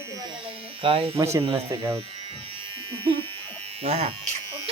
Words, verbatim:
काय मशीन नसते काय होत.